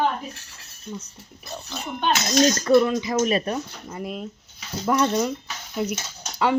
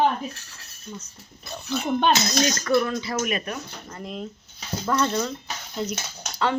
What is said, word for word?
मस्त नीट करून ठेवल्यात आणि भाजून ह्याची आम